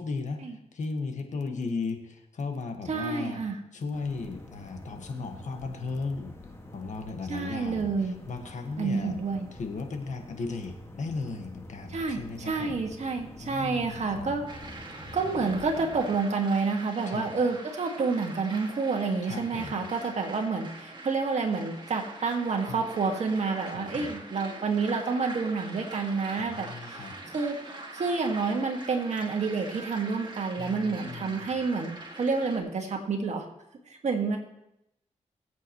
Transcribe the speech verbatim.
ดีนะที่มีเทคโนโลยีเข้ามาแบบว่าช่วยตอบสนองความบันเทิงของเราในหลายๆอย่างบางครั้งเนี่ยถือว่าเป็นงานอดิเรกได้เลยเหมือนกันใช่ใช่ใช่ใช่ค่ะก็ก็เหมือนก็จะตกลงกันไว้นะคะแบบว่าเออก็ชอบดูหนังกันทั้งคู่อะไรอย่างนี้ใช่ไหมคะก็จะแบบว่าเหมือนเขาเรียกว่าอะไรเหมือนจัดตั้งวันครอบครัวขึ้นมาแบบว่าเอ้ยเราวันนี้เราต้องมาดูหนังด้วยกันนะแบบคือคืออย่างน้อยมันเป็นงานอดิเรกที่ทำร่วมกันแล้วมันเหมือนทำให้เหมือนเขาเรียกว่าอะไรเหมือนกระชับมิตรเหรอเหมือนมัน